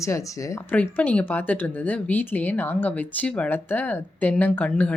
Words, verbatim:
வச்சாச்சு. அப்புறம் இப்போ நீங்கள் பார்த்துட்டு இருந்தது வீட்டிலேயே நாங்கள் வச்சு வளர்த்த தென்னங்கன்றுகள்.